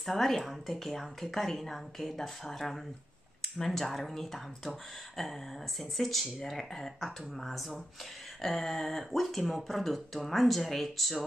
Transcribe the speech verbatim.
questa variante che è anche carina, anche da far mangiare ogni tanto eh, senza eccedere eh, a Tommaso. Eh, ultimo prodotto mangereccio